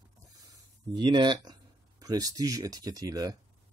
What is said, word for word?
Yine Prestige etiketiyle